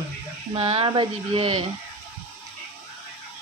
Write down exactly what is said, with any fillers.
माबायदि बियो